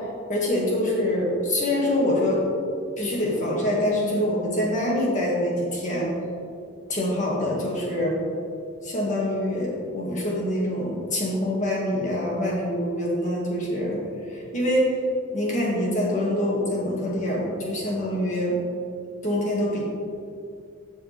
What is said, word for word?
而且就是虽然说我说必须得防晒，但是就是我们在拉力待的那几天挺好的，就是相当于我们说的那种晴空万里呀、万里无云呐、就是因为您看你在多伦多，我在蒙特利尔，就相当于冬天都比